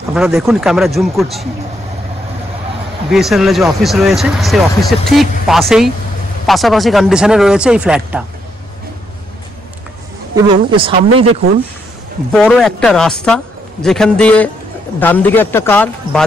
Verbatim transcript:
আপনারা দেখুন camera zoom করছি, বিএসএনএল এর যে অফিস রয়েছে সেই অফিসের ঠিক পাশেই পাশাপাশি কন্ডিশনে রয়েছে এই ফ্ল্যাটটা। এবং এর সামনেই দেখুন বড় একটা রাস্তা, যেখান দিয়ে ডান দিকে একটা কার,